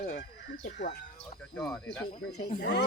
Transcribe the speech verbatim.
เออนี่จะกว่าจ่อๆนี่นะ